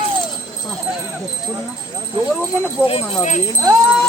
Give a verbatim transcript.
ఎవరు పోకుండా